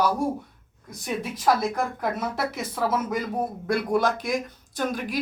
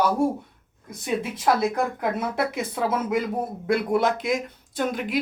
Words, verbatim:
साहू से दीक्षा लेकर कर्नाटक के श्रवण बेलगोला के चंद्रगिरी